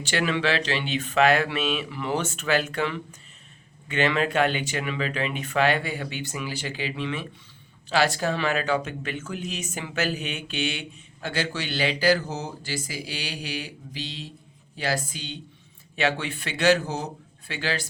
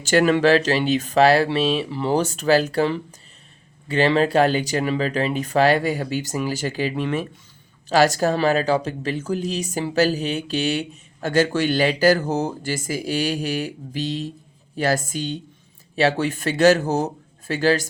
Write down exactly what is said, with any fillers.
Lecture number पच्चीस में most welcome. Grammar का लेक्चर नंबर पच्चीस है हबीब्स इंग्लिश एकेडमी में। आज का हमारा टॉपिक बिल्कुल ही सिंपल है कि अगर कोई लेटर हो जैसे ए है, बी या सी, या कोई फिगर हो, फिगर्स